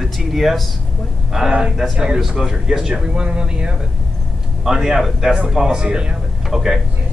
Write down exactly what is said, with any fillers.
The T D S, uh, that's not your disclosure. Yes, Jim? We want it on the Avid. On the Avid, that's yeah, the policy here. Okay.